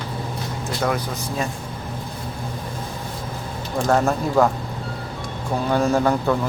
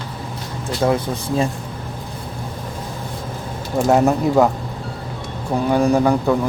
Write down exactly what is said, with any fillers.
Ito daw sauce niya. Wala nang iba. Kung ano na lang to.